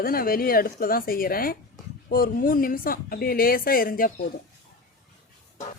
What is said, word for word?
அது நான் வெளியே அடுப்பில் தான் செய்கிறேன். ஒரு மூணு நிமிஷம் அப்படியே லேசாக எரிஞ்சால் போதும்.